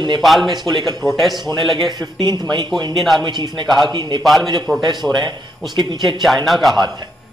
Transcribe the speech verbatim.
नेपाल में इसको लेकर प्रोटेस्ट होने लगे। फिफ्टींथ मई को इंडियन आर्मी चीफ ने कहा कि नेपाल में जो प्रोटेस्ट हो रहे हैं उसके पीछे चाइना का हाथ है।